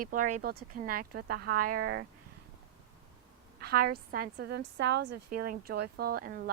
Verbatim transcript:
People are able to connect with a higher, higher sense of themselves, of feeling joyful and